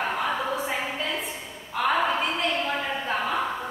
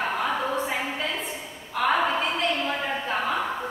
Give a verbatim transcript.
comma, those sentences are within the inverted comma